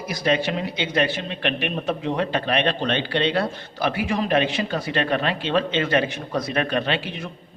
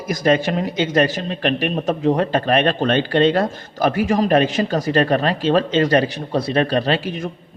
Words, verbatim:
इस डायरेक्शन में एक डायरेक्शन में कंटेन मतलब जो है टकराएगा, कोलाइड करेगा। तो अभी जो हम डायरेक्शन कंसीडर कर रहे हैं केवल एक्स डायरेक्शन को कंसीडर कर रहे हैं कि जो